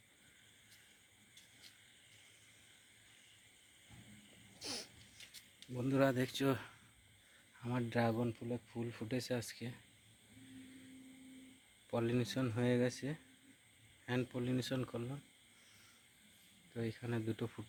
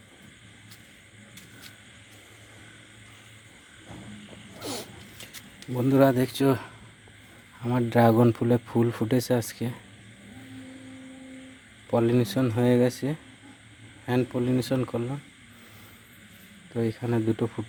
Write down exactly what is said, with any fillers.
বন্ধুরা দেখছো আমার ড্রাগন ফুলে ফুল ফুটেছে, আজকে পলিনেশন হয়ে গেছে, হ্যান্ড পলিনেশন করলাম। তো এখানে দুটো ফুট